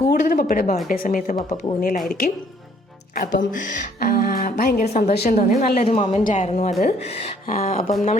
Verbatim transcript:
കൂടുതലും പപ്പയുടെ ബർത്ത്ഡേ സമയത്ത് പപ്പ പൂനെയിലായിരിക്കും. അപ്പം ഭയങ്കര സന്തോഷം തോന്നി, നല്ലൊരു മൊമെൻ്റ് ആയിരുന്നു അത്. അപ്പം നമ്മൾ